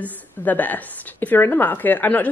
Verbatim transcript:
is the best. If you're in the market, I'm not just